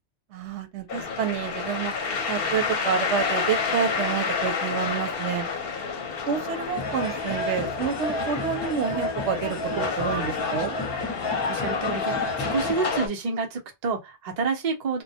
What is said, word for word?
ああ、でも確かに自分もパートとかアルバイトでできたって思えた経験がありますね。ソーシャルワーカーの視点で、その後の行動にも変化が出ることって多いんですか？おっしゃる通りで、少しずつ自信がつくと、新しい行動